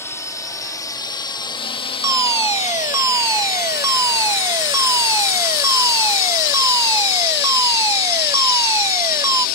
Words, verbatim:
(no speech)